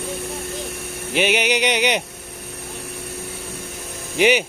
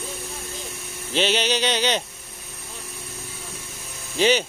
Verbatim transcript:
Nggih nggih nggih nggih. Nggih.